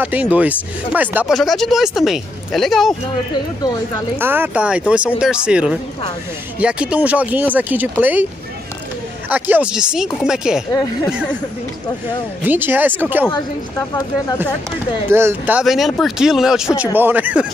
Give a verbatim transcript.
Ah, tem dois. Mas dá pra jogar de dois também. É legal. Não, eu tenho dois, além de... Ah, tá. Então esse é um terceiro, né? Em casa, é. E aqui tem uns joguinhos aqui de play. Aqui é os de cinco, como é que é? É vinte qualquer um. vinte reais qualquer um. A gente tá fazendo até por dez. Tá vendendo por quilo, né? O de futebol, é. né?